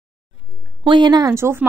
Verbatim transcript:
وهنا هنشوف